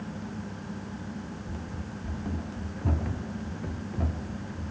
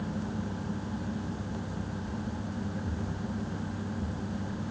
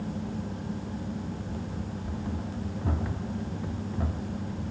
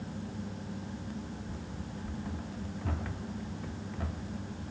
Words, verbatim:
(no speech)